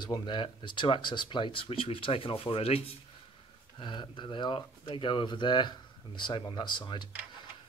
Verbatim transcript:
There's one there. There's two access plates which we've taken off already. Uh, there they are. They go over there, and the same on that side.